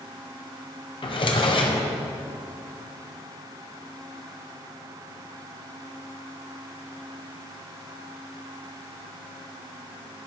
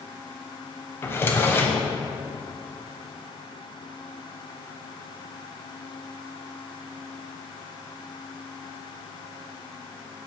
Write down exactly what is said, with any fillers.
(no speech)